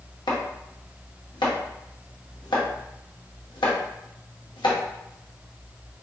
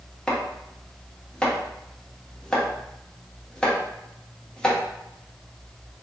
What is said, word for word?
(no speech)